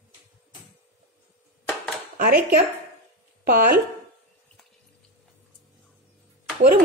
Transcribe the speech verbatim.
அரை கப் பால், ஒரு